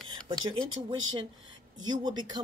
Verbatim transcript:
But your intuition, you will become